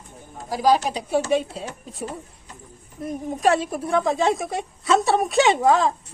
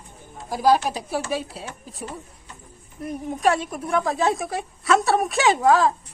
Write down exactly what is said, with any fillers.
परिवार का तो क्यों गई थे कुछ मुखिया जी को दूरा पर जाए तो कहीं हम तो मुखिया हुआ।